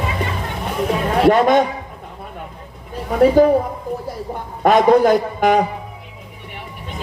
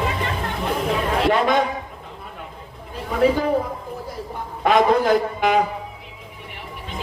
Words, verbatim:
ยอมไหมมันไม่สู้ตัวใหญ่กว่าอ่าตัวใหญ่อ่า